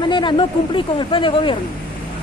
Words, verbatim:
De manera no cumplir con el plan de gobierno.